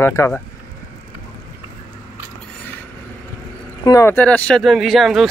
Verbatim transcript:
na kawę. No teraz szedłem, widziałem, że